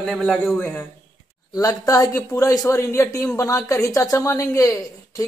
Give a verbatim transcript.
करने में लगे हुए हैं। लगता है कि पूरा इस बार इंडिया टीम बनाकर ही चाचा मानेंगे। ठीक